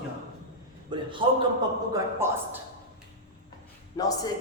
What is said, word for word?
बोले how come Pappu got past? Now से